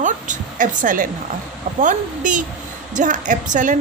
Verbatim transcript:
not epsilon R upon D, जहाँ epsilon